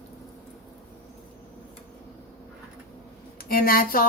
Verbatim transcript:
And that's all.